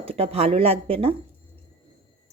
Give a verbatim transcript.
অতটা ভালো লাগবে না।